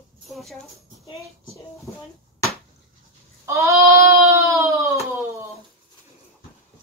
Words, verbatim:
One more shot. Three, two, one. Oh!